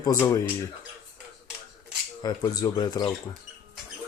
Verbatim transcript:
Позови її. Хай подзьобає травку.